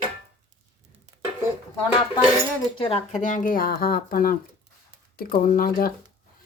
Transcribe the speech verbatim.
ਤੇ ਹੁਣ ਆਪਾਂ ਇਹਦੇ ਵਿੱਚ ਰੱਖ ਦਿਆਂਗੇ ਆਹ ਆਪਣਾ ਤਿਕੋਨਾ ਜਿਹਾ